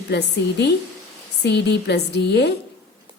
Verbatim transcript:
plus C D, C D plus D A,